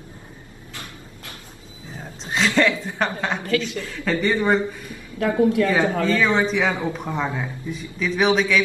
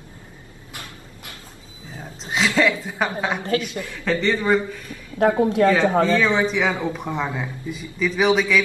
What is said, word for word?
Ja, te gek dramatisch. En dit wordt... Daar komt hij aan ja, te hangen. Hier wordt hij aan opgehangen. Dus dit wilde ik even